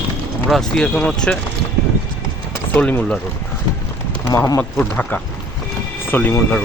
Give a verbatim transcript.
আমরা আছি এখন হচ্ছে সলিমুল্লাহ রোড, মোহাম্মদপুর, ঢাকা। সলিমুল্লাহ